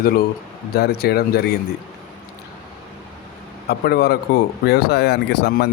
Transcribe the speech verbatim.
నిధులు జారీ చేయడం జరిగింది. అప్పటి వరకు వ్యవసాయానికి సంబంధించి